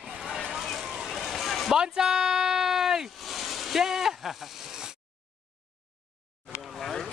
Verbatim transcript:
Bonsai! Yeah!